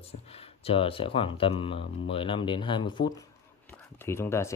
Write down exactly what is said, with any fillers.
chờ sẽ khoảng tầm mười lăm đến hai mươi phút thì chúng ta sẽ